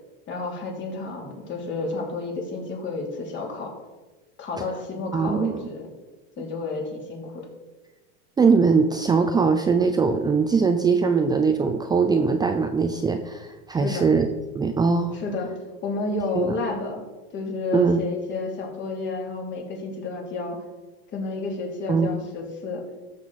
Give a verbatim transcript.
然后还经常就是差不多一个星期会有一次小考，考到期末考为止，所以就会挺辛苦的。那你们小考是那种嗯计算机上面的那种 coding 吗？代码那些，还是没哦？是的，我们有 lab，就是写一些小作业，然后每个星期都要交，可能一个学期要交十次。